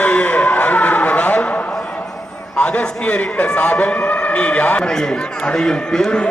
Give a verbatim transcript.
ஆழ்ந்திருப்பதால் அகஸ்தியரிட்ட சாபம் நீ யாரையை அடையும் பேரும்